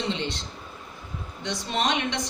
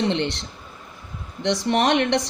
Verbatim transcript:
Formulation. The small industry